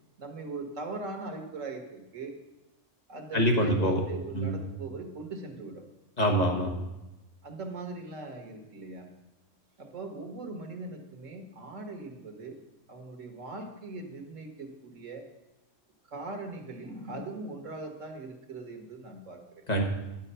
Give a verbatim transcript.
நம்மை ஒரு தவறான அபிப்பிராயத்திற்கு அந்த தள்ளி கொண்டு நிகழ்வு போகும். வந்து ஒரு ம். கடந்து போவதை கொண்டு சென்று விடும். ஆமாமா. அந்த மாதிரிலாம் இருக்கு இல்லையா? அப்போ ஒவ்வொரு மனிதனுக்குமே ஆடை என்பது அவனுடைய வாழ்க்கையை நிர்ணயிக்கக்கூடிய காரணிகளில் அதுவும் ஒன்றாகத்தான் இருக்கிறது என்று நான் பார்க்கிறேன். கண்